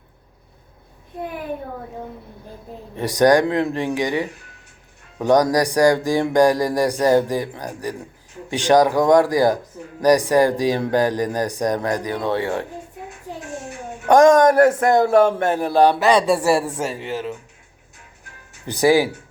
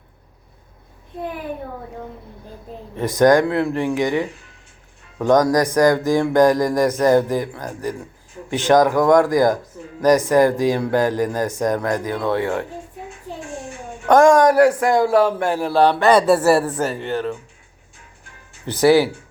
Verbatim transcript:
Seviyorum dedim. E sevmiyorum dün geri. Ulan ne sevdiğim belli, ne sevdiğim dedim. Bir şarkı vardı ya. Ne sevdiğim belli, ne sevmediğim oy oy. Aa ne sev lan beni lan. Ben de seni seviyorum. Hüseyin.